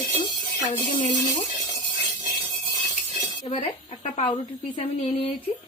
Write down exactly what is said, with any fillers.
একটু চারিদিকে মেলে নেব। এবারে একটা পাউরুটির পিস আমি নিয়ে নিয়েছি,